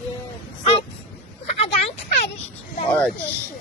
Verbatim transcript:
I, I got kind of. All right.